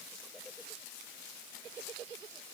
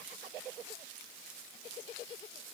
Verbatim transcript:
(no speech)